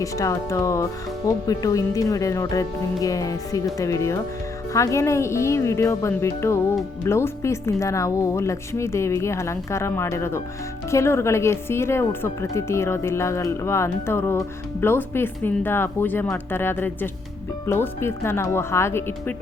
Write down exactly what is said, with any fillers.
ಇಷ್ಟ ಆಗುತ್ತೋ ಹೋಗ್ಬಿಟ್ಟು ಹಿಂದಿನ ವಿಡಿಯೋ ನೋಡ್ರೆ ನಿಮಗೆ ಸಿಗುತ್ತೆ ವಿಡಿಯೋ. ಹಾಗೆಯೇ ಈ ವಿಡಿಯೋ ಬಂದುಬಿಟ್ಟು ಬ್ಲೌಸ್ ಪೀಸ್ನಿಂದ ನಾವು ಲಕ್ಷ್ಮೀ ದೇವಿಗೆ ಅಲಂಕಾರ ಮಾಡಿರೋದು. ಕೆಲವ್ರುಗಳಿಗೆ ಸೀರೆ ಉಡಿಸೋ ಪ್ರತೀತಿ ಇರೋದಿಲ್ಲ ಅಲ್ವಾ, ಅಂಥವರು ಬ್ಲೌಸ್ ಪೀಸ್ನಿಂದ ಪೂಜೆ ಮಾಡ್ತಾರೆ. ಆದರೆ ಜಸ್ಟ್ ಬ್ಲೌಸ್ ಪೀಸ್ನ ನಾವು ಹಾಗೆ ಇಟ್ಬಿಟ್ಟು